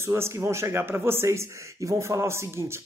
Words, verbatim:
pessoas que vão chegar para vocês e vão falar o seguinte: